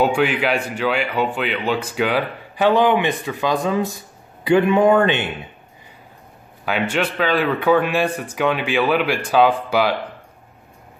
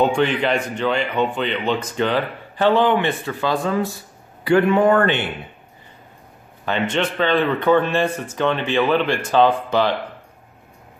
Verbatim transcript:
Hopefully you guys enjoy it. Hopefully it looks good. Hello, Mister Fuzzums. Good morning. I'm just barely recording this. It's going to be a little bit tough, but